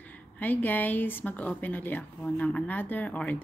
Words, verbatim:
Hi guys, mag-open uli ako ng another order.